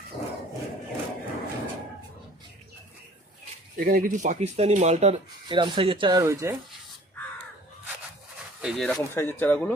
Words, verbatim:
এখানে কিছু পাকিস্তানি মালটার এরকম সাইজের চারা রয়েছে, এই যে এরকম সাইজের চারাগুলো।